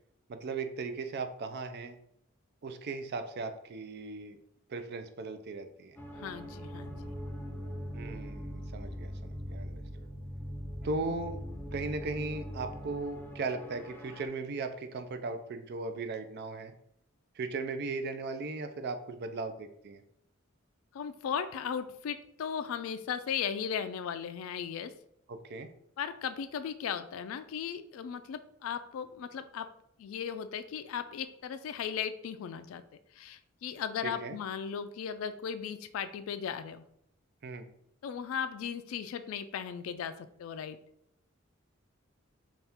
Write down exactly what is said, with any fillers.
मतलब एक तरीके से आप कहाँ हैं, उसके हिसाब से आपकी प्रेफ़रेंस बदलती रहती है। हाँ जी, हाँ जी। हुँ, समझ गया, समझ गया, अंडरस्टूड। तो कहीं न कहीं आपको क्या लगता है कि फ्यूचर में भी आपकी कम्फर्ट आउटफिट जो अभी राइट नाउ है, फ्यूचर में भी यही रहने वाली है या फिर आप कुछ बदलाव देखती हैं? कंफर्ट आउटफिट तो हमेशा से यही रहने वाले हैं आई गेस। ओके। पर कभी-कभी क्या होता है ना कि अ, मतलब आप मतलब आप ये होता है कि आप एक तरह से हाइलाइट नहीं होना चाहते, कि अगर ठीक आप है। मान लो कि अगर कोई बीच पार्टी पे जा रहे हो, हुँ, तो वहाँ आप जीन्स टी-शर्ट नहीं पहन के जा सकते हो, राइट?